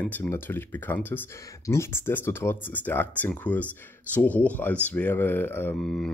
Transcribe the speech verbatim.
natürlich bekannt ist. Nichtsdestotrotz ist der Aktienkurs so hoch, als wäre ähm,